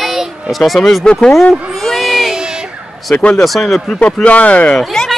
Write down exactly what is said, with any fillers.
Est-ce qu'on s'amuse beaucoup? Oui! C'est quoi le dessin le plus populaire?